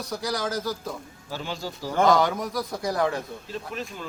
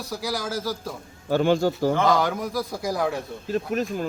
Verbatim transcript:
सकयल आवडायचो तो हरमलचो तो हरमलचो सकयल आवडायचो पुलीस म्हणून